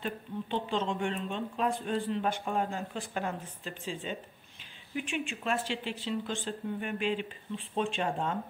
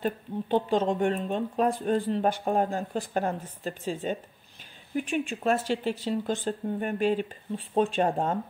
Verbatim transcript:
топторго бөлүнгөн. Класс өзүн башкалардан көз карандысы деп сезет. Үчүнчү класс жетекчинин көрсөтмө берип нускоочу адам.